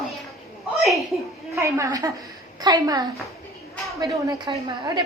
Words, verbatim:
โอ้ยใครมาใครมาไปดูในใครมาเออเดี๋ยว